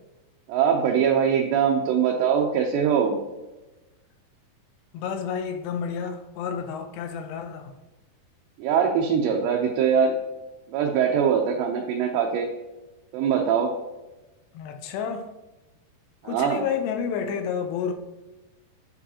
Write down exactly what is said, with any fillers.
हाँ बढ़िया भाई एकदम। तुम बताओ कैसे हो। बस भाई एकदम बढ़िया। और बताओ क्या चल रहा था। यार कुछ नहीं चल रहा अभी तो यार। बस बैठा हुआ था खाना पीना खा के। तुम बताओ। अच्छा। कुछ नहीं भाई, हाँ। मैं भी बैठे था बोर।